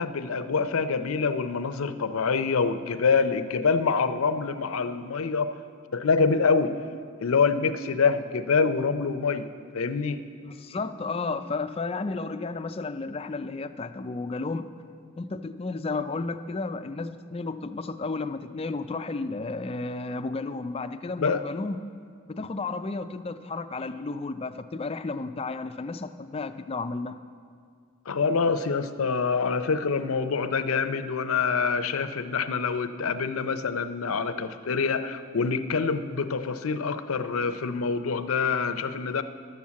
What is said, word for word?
الأجواء فيها جميلة والمناظر طبيعية والجبال الجبال مع الرمل مع المية شكلها جميل قوي. اللي هو الميكس ده جبال ورمل ومية فاهمني؟ بالظبط اه ف... فيعني لو رجعنا مثلا للرحله اللي هي بتاعت ابو جالوم، انت بتتنقل زي ما بقول لك كده، الناس بتتنقل وبتتبسط قوي لما تتنقل وتروح ال- آه، ابو جالوم. بعد كده من ابو بقى جالوم بتاخد عربيه وتبدا تتحرك على البلو هول بقى، فبتبقى رحله ممتعه يعني، فالناس هتحبها اكيد لو عملناها. خلاص يا اسطى، على فكرة الموضوع ده جامد، وانا شايف ان احنا لو اتقابلنا مثلا على كافيتيريا ونتكلم بتفاصيل اكتر في الموضوع ده، أنا شايف ان ده